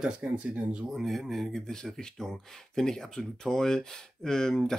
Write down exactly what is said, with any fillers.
das Ganze dann so in eine, in eine gewisse Richtung. Finde ich absolut toll. Ähm, das